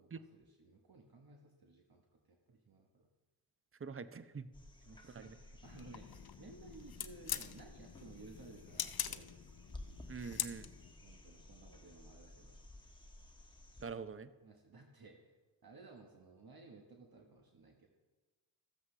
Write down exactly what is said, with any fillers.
ったりするし、向こうに考えさせてる時間とかってやっぱり暇だから。風呂入ってる。風呂入ってる。あのね、年内に何やっても許されるから。うんうん。そんなこと言うのもあれだけど。なるほどね。だって、あれだもん、その前にも言ったことあるかもしれないけど。